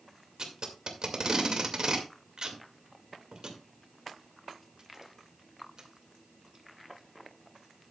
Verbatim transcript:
(no speech)